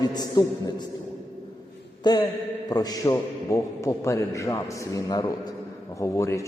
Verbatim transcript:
відступництво. Те, про що Бог попереджав свій народ, говорячи,